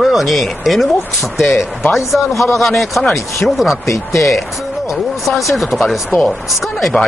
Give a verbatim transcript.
このように N ボックスってバイザーの幅がね、かなり広くなっていて、普通のロールサンシェードとかですと、つかない場合